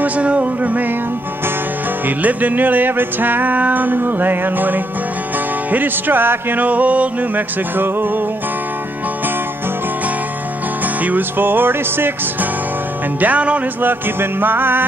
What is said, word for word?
He was an older man. He lived in nearly every town in the land when he hit his strike in old New Mexico. He was forty-six, and down on his luck he'd been mine.